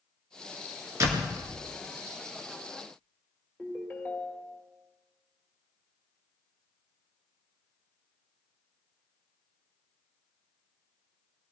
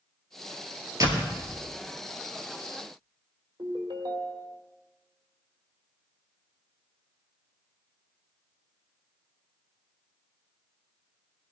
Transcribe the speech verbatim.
(no speech)